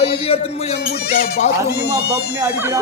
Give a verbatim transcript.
இது எடுத்துன்னு போய் எங்க வீட்டுக்கு பாத்ரூமா பப்னி அடிக்கிறான்.